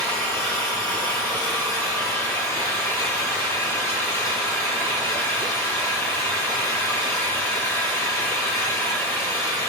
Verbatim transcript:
(no speech)